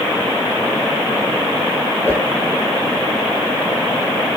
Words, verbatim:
(no speech)